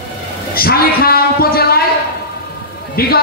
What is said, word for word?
শালিখা উপজেলায় বিগত